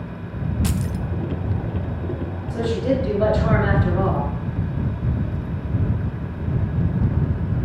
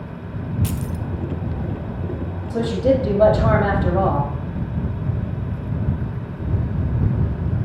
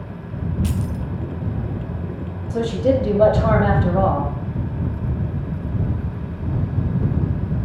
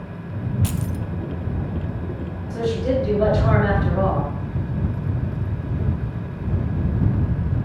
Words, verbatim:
So she didn't do much harm after all.